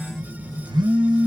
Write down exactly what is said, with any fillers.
(no speech)